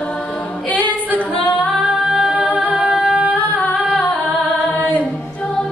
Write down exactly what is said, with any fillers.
It's the climb.